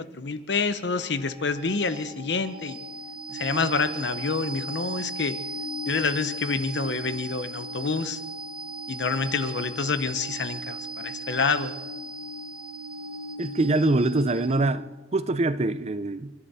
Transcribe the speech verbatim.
cuatro mil pesos y después vi al día siguiente y me salía más barato en avión y me dijo, no, es que yo de las veces que he venido, he venido en autobús y normalmente los boletos de avión sí salen caros para este lado. Es que ya los boletos de avión ahora, justo fíjate, eh,